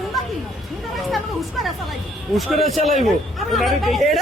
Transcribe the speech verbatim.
উস্করা চালাইবো